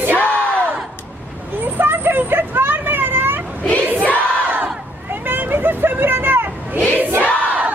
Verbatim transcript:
İsyan! İnsanca ücret vermeyene İsyan! Emeğimizi sömürene İsyan!